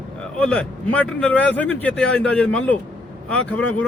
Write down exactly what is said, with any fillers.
ਉਹ ਲੈ ਮਾਸਟਰ ਨਰਵੈਲ ਸਿੰਘ ਮੈਨੂੰ ਚੇਤੇ ਆ ਜਾਂਦਾ ਜੇ ਮੰਨ ਲਓ ਆਹ ਖਬਰਾਂ